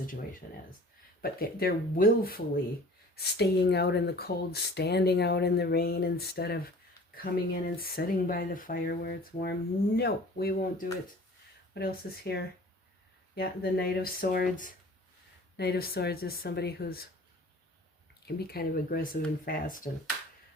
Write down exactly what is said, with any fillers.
situation is. But they're willfully staying out in the cold, standing out in the rain instead of coming in and sitting by the fire where it's warm. No, we won't do it. What else is here? Yeah, the Knight of Swords. Knight of Swords is somebody who's can be kind of aggressive and fast and